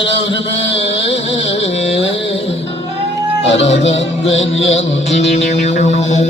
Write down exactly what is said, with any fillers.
Aradan ben yandım.